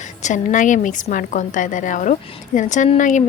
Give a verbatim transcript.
ಚೆನ್ನಾಗಿ ಮಿಕ್ಸ್ ಮಾಡ್ಕೊತಾ ಇದ್ದಾರೆ ಅವರು. ಇದನ್ನು ಚೆನ್ನಾಗಿ